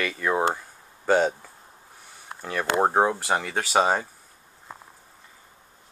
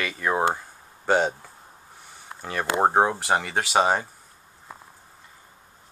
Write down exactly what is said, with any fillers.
your bed. And you have wardrobes on either side.